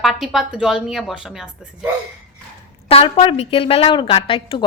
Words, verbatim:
পাটি পাত জল নিয়ে বস, আমি আসতেছি। তারপর বিকেলবেলা ওর গাটা একটু